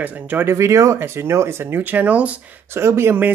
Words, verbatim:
Guys, enjoy the video. As you know, it's a new channel, so it'll be amazing